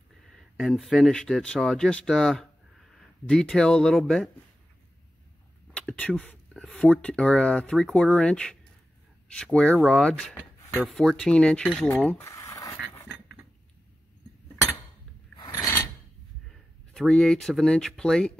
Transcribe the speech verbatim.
and finished it. So I'll just uh, detail a little bit. Two fourteen or uh, three quarter inch square rods. They're fourteen inches long. three eighths of an inch plate.